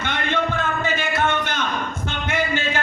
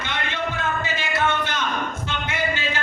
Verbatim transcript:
गाड़ियों पर आपने देखा होगा सफेद नेजा